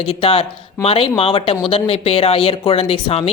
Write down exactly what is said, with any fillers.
வகித்தார். மறை மாவட்ட முதன்மை பேராயர் குழந்தைசாமி,